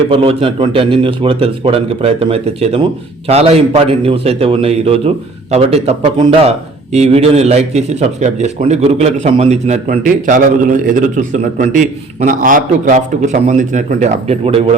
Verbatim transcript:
పేపర్లో వచ్చినటువంటి అన్ని న్యూస్ కూడా తెలుసుకోవడానికి ప్రయత్నం అయితే చేద్దాము. చాలా ఇంపార్టెంట్ న్యూస్ అయితే ఉన్నాయి ఈరోజు, కాబట్టి తప్పకుండా ఈ వీడియోని లైక్ చేసి సబ్స్క్రైబ్ చేసుకోండి. గురుకులకు సంబంధించినటువంటి చాలా రోజులు ఎదురు చూస్తున్నటువంటి మన ఆర్ట్ క్రాఫ్ట్కు సంబంధించినటువంటి అప్డేట్ కూడా ఇవ్వడం